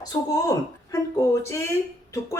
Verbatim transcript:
소금 한 꼬집, 두 꼬집